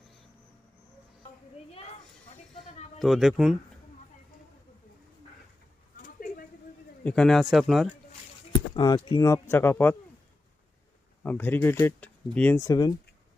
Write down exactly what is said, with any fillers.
তো দেখুন এখানে আছে আপনার king of চাকাপাত variegated BN seven